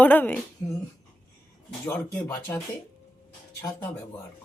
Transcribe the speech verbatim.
গরমে জ্বরকে বাঁচাতে ছাতা ব্যবহার